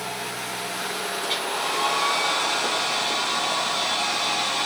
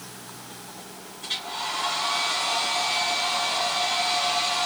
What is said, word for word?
(no speech)